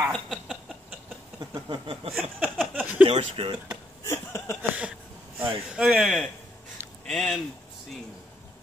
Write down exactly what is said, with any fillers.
Yeah, we're screwed. Alright. Okay, okay. And scene.